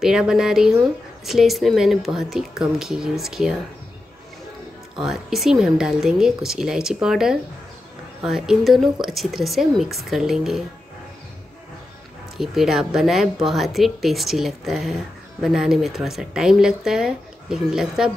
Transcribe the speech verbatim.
पेड़ा बना रही हूँ, इसलिए इसमें मैंने बहुत ही कम घी यूज़ किया। और इसी में हम डाल देंगे कुछ इलायची पाउडर और इन दोनों को अच्छी तरह से मिक्स कर लेंगे। ये पेड़ा आप बनाए बहुत ही टेस्टी लगता है। बनाने में थोड़ा सा टाइम लगता है, लेकिन लगता